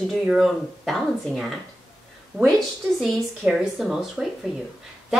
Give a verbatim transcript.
to do your own balancing act, which disease carries the most weight for you? That